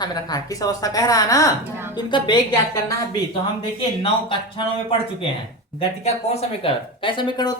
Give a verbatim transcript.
हमें रखा है, किस अवस्था कह रहा है ना, तो इनका वेग ज्ञात करना है बी। तो हम देखिए नौ कक्षाओं में पढ़ चुके हैं, गति का कौन समीकरण, कैसा समीकरण होता है